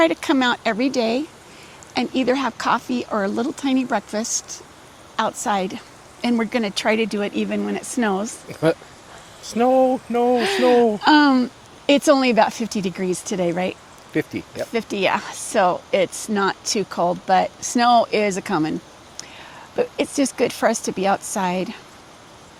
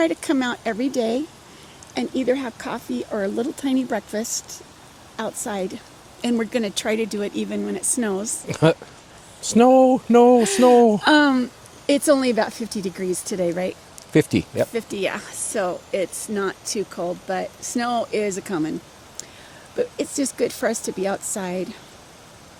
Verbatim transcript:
try to come out every day and either have coffee or a little tiny breakfast outside. And we're going to try to do it even when it snows. Snow, no, snow. Um, it's only about fifty degrees today, right? fifty, yep. fifty, yeah. So it's not too cold, but snow is a coming. But it's just good for us to be outside.